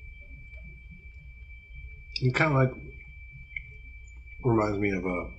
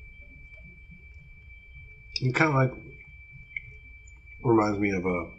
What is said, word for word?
It kind of like reminds me of a